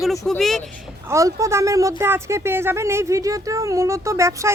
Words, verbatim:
এগুলো খুবই অল্প দামের মধ্যে আজকে পেয়ে যাবেন। এই ভিডিওতে মূলত ব্যবসায়